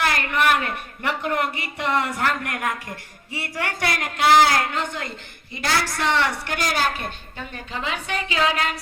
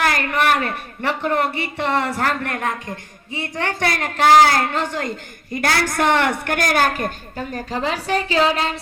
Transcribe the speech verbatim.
કાંઈ ન આવે, નકરો ગીત સાંભળે રાખે. ગીત હોય તો એને કાંઈ ન જોઈએ, એ ડાન્સ કરે રાખે. તમને ખબર છે કેવો ડાન્સ